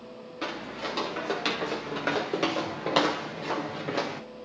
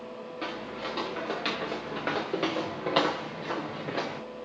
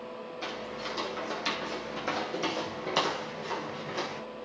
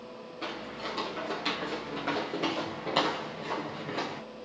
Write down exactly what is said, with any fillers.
(no speech)